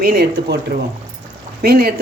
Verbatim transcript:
மீன் எடுத்து போட்டுருவோம். மீன் எடுத்து